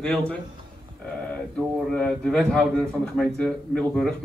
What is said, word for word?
gedeelte uh, door uh, de wethouder van de gemeente Middelburg.